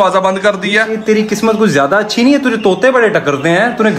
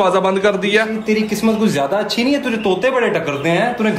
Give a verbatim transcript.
दरवाजा बंद कर दिया। तेरी किस्मत कुछ ज्यादा अच्छी नहीं है, तुझे तोते बड़े टकरते हैं। तूने